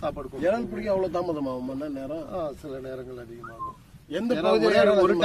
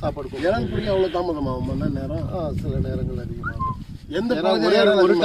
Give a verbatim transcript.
சாப்பாடு இடம் பிடிக்க அவ்வளோ தாமதமாகுமா நேரம்? சில நேரங்கள் அதிகமாகும். எந்த ஒரு